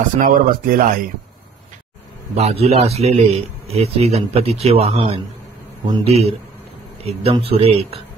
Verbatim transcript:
आसनावर बसलेला आहे। बाजूला असलेले हे श्री गणपतीचे वाहन उंदीर एकदम सुरेख